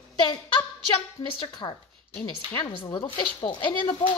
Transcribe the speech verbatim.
Then up jumped Mister Carp. In his hand was a little fish bowl, and in the bowl